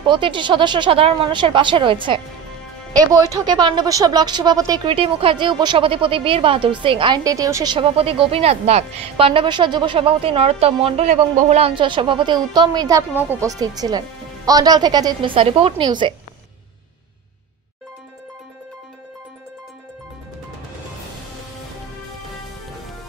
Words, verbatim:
প্রতিটি সদস্য সাধারণ মানুষের পাশে রয়েছে। এ বৈঠকে পাণ্ডবেশ্বর ব্লক সভাপতি কৃতি মুখার্জি, উপসভাপতি বীর বাহাদুর সিং, আইএনটিটিউসির সভাপতি গোপীনাথ নাগ, পাণ্ডবেশ্বর যুব সভাপতি নরোত্তম মণ্ডল এবং বহুলা অঞ্চল সভাপতি উত্তম মির্ধা প্রমুখ উপস্থিত ছিলেন। অন্ডাল থেকে জিৎ মিশ্রা, রিপোর্ট নিউজে।